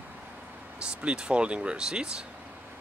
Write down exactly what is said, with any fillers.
split folding rear seats.